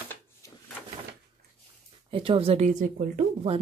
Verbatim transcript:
h of z is equal to one